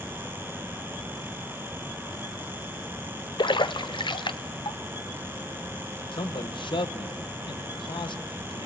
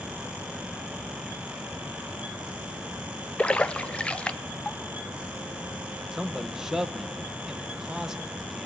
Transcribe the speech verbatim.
Somebody shoveling in the closet.